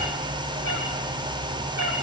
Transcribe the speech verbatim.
(no speech)